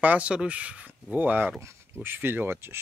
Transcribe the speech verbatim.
pássaros voaram, os filhotes.